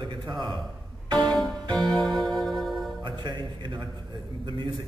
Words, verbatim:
the guitar. I changed, you know, the music